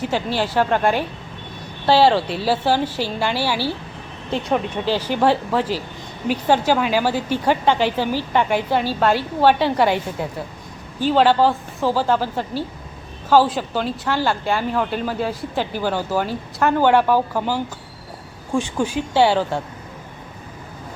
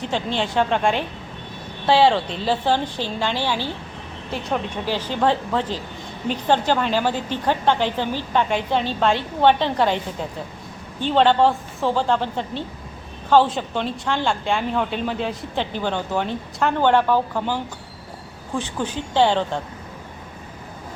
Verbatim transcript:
चटणी अशा प्रकारे तयार होते। लसण, शेंगदाणे आणि ते छोटे छोटे असे भ भजे मिक्सरच्या भांड्यामध्ये तिखट टाकायचं, मीठ टाकायचं आणि बारीक वाटण करायचं त्याचं। ही वडापाव सोबत आपण चटणी खाऊ शकतो आणि छान लागते। आम्ही हॉटेलमध्ये अशीच चटणी बनवतो आणि छान वडापाव खमंग खुशखुशीत तयार होतात।